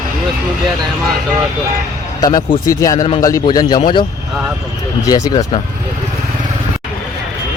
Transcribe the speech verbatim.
દિવસમાં બે ટાઈમ આ સવાર તો. તમે ખુશીથી આનંદ મંગલથી ભોજન જમો છો? હા. જય શ્રી કૃષ્ણ.